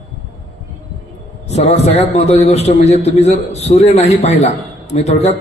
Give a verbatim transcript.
सर्वात सगळ्यात महत्त्वाची गोष्ट म्हणजे तुम्ही जर सूर्य नाही पाहिला, मी थोडक्यात